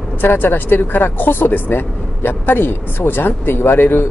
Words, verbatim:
チャラチャラしてるからこそですね、やっぱりそうじゃんって言われる